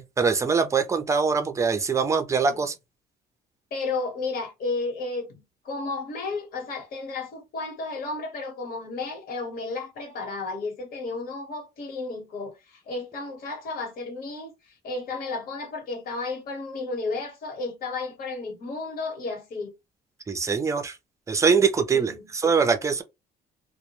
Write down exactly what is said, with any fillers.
Pero esa me la puedes contar ahora porque ahí sí vamos a ampliar la cosa. Pero mira, eh, eh, como Osmel, o sea, tendrá sus cuentos el hombre, pero como Osmel, el Osmel las preparaba y ese tenía un ojo clínico. Esta muchacha va a ser Miss, esta me la pone porque estaba ahí por mis universos, esta va a ir por el Miss Mundo y así. Sí, señor. Eso es indiscutible. Eso de verdad que eso.